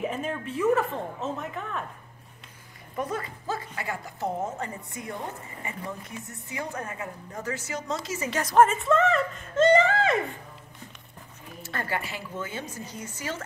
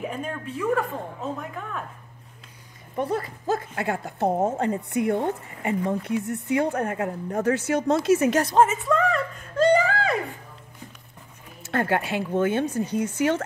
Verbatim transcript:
And they're beautiful. Oh my God. But look, look, I got the fall and it's sealed, and monkeys is sealed, and I got another sealed monkeys, and guess what? It's live! Live! I've got Hank Williams and he's sealed.